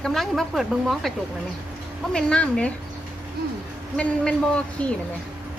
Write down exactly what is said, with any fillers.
กำลังจะมาเปิดเบิ่งมองกระจกเลยไหมเพราะเป็นน้ำเด้มันมันบอขี้เลยไหม